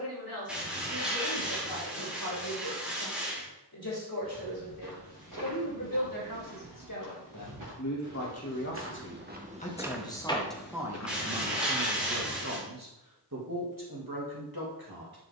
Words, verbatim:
Anyone else, these games are taught to how to live with destruction and just scorch those within, or who would rebuild their houses of stone. Moved by curiosity, I turned aside to find, among the hundreds of lost bronze, the warped and broken dog cart.